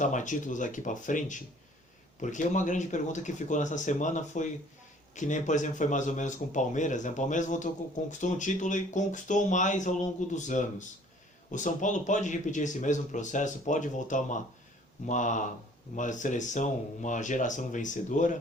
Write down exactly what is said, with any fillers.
chama-títulos aqui para frente, porque uma grande pergunta que ficou nessa semana foi, que nem, por exemplo, foi mais ou menos com o Palmeiras, né? O Palmeiras voltou, conquistou um título e conquistou mais ao longo dos anos. O São Paulo pode repetir esse mesmo processo? Pode voltar uma, uma, uma seleção, uma geração vencedora?